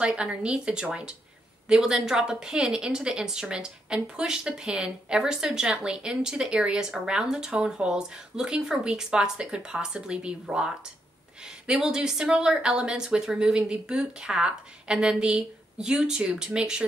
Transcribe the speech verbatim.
plate underneath the joint. They will then drop a pin into the instrument and push the pin ever so gently into the areas around the tone holes, looking for weak spots that could possibly be wrought. They will do similar elements with removing the boot cap and then the U-tube to make sure